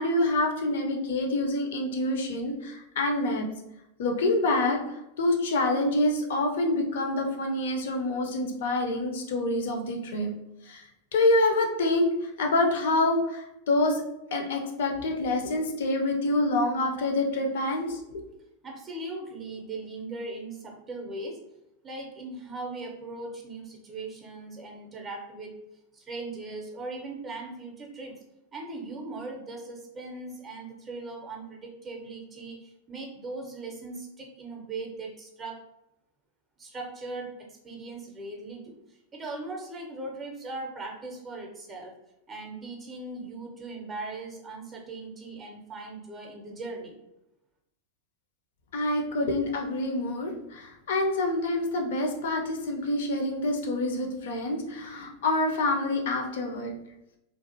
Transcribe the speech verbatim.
You have to navigate using intuition and maps. Looking back, those challenges often become the funniest or most inspiring stories of the trip. Do you ever think about how those unexpected lessons stay with you long after the trip ends? Absolutely, they linger in subtle ways, like in how we approach new situations and interact with strangers or even plan future trips. And the humor, the suspense, and the thrill of unpredictability make those lessons stick in a way that struck structured experience rarely do. It almost like road trips are practice for itself and teaching you to embrace uncertainty and find joy in the journey. I couldn't agree more. And sometimes the best part is simply sharing the stories with friends or family afterward.